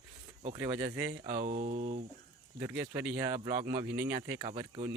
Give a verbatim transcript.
ओकरे वजह से। और दुर्गेश्वरी है ब्लॉग में भी नहीं आते काबर को